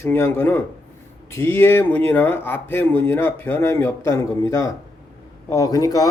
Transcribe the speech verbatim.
중요한 거는 뒤에 문이나 앞에 문이나 변함이 없다는 겁니다. 어, 그러니까